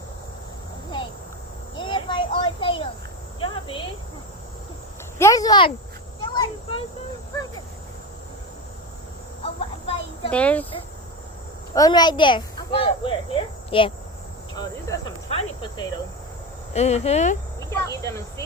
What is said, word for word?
Okay. You didn't find all potatoes. You happy? There's one. There's one. There's one right there. Where? Where? Here? Yeah. Oh, these are some tiny potatoes. Mm-hmm. We can eat them and see.